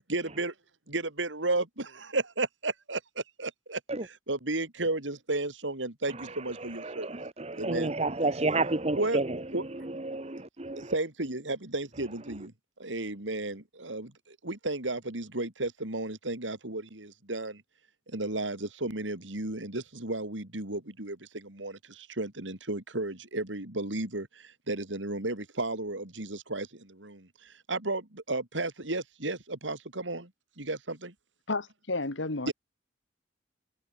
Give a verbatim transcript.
Get a bit get a bit rough. But be encouraged and stand strong, and thank you so much for your service. Amen. Amen. God bless you. Happy Thanksgiving. Well, well, same to you. Happy Thanksgiving to you. Amen. Uh, we thank God for these great testimonies. Thank God for what He has done in the lives of so many of you. And this is why we do what we do every single morning, to strengthen and to encourage every believer that is in the room, every follower of Jesus Christ in the room. I brought uh, Pastor. Yes, yes, Apostle, come on. You got something? Pastor Ken, good morning.